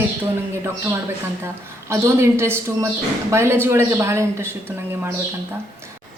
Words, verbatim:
ಇತ್ತು ನನಗೆ ಡಾಕ್ಟರ್ ಮಾಡಬೇಕಂತ, ಅದೊಂದು ಇಂಟ್ರೆಸ್ಟು. ಮತ್ತು ಬಯಾಲಜಿ ಒಳಗೆ ಬಹಳ ಇಂಟ್ರೆಸ್ಟ್ ಇತ್ತು ನನಗೆ ಮಾಡಬೇಕಂತ.